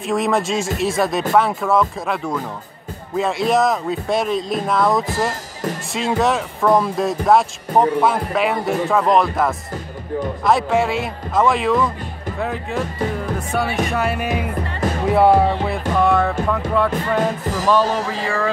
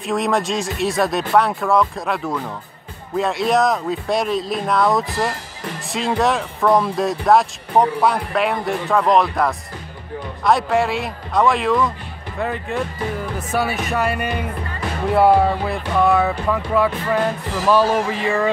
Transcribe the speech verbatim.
Few images is at the punk rock Raduno. We are here with Perry Linnaeus, singer from the Dutch pop-punk band the Travoltas. Hi Perry, how are you? Very good, uh, the sun is shining. We are with our punk rock friends from all over Europe.